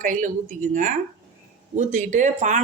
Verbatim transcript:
கையில் ஊற்றிக்குங்க. ஊற்றிக்கிட்டு பானை